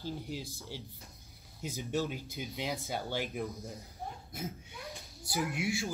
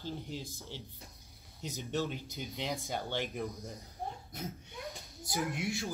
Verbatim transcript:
his his ability to advance that leg over there. So usually